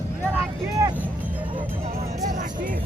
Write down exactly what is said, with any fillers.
Raquete! Raquete!